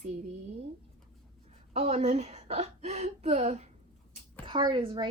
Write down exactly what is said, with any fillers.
C D. Oh, and then the card is right